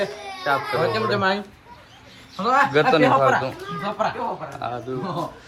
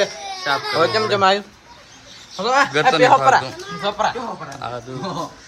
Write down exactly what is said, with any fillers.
સાફ કરો કેમ જમાલ ગતને ફાવતું આદુ